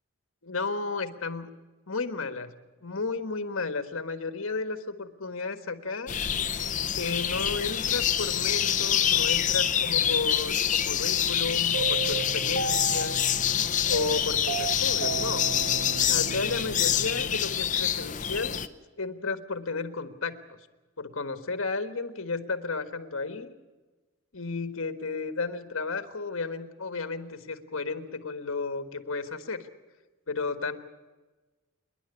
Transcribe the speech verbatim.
No, están muy malas, muy, muy malas. La mayoría de las oportunidades acá, eh, no entras por méritos, no entras como por tu currículum o por tu experiencia o por tus estudios, no. Acá la mayoría de lo que es presencial entras por tener contactos, por conocer a alguien que ya está trabajando ahí y que te dan el trabajo, obviamente, obviamente si es coherente con lo que puedes hacer. Pero tam-